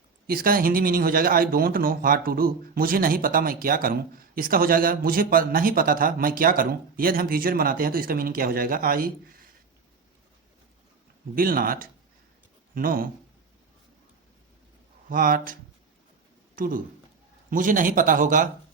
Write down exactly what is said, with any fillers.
इसका हिंदी मीनिंग हो जाएगा I don't know what to do, मुझे नहीं पता मैं क्या करूं। इसका हो जाएगा मुझे प, नहीं पता था मैं क्या करूं। यदि हम फ्यूचर में बनाते हैं तो इसका मीनिंग क्या हो जाएगा, I will not know what to do, मुझे नहीं पता होगा